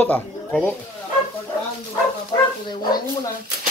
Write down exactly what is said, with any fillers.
¿Cómo? De una en una.